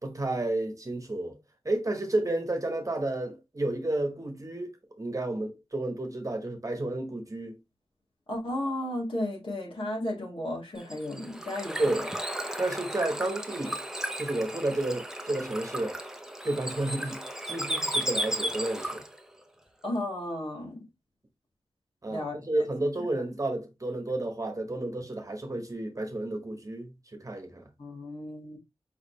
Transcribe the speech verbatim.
不太清楚。哎，但是这边在加拿大的有一个故居，应该我们中国人都知道，就是白求恩故居。哦，对对，他在中国是很有名，家喻户对，晓。但是在当地，就是我住的这个这个城市，对白求恩几乎是不了解，不认识。哦，啊，但了解，是很多中国人到了多伦多的话，在多伦多市的还是会去白求恩的故居去看一看。嗯。